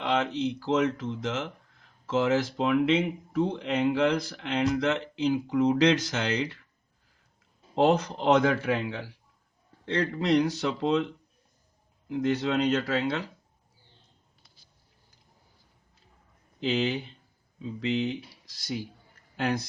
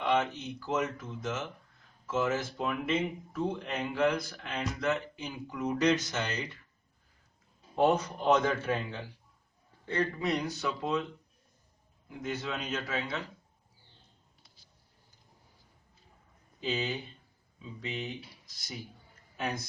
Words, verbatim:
are equal to the corresponding two angles and the included side of other triangle. It means suppose this one is a triangle A, B, C, and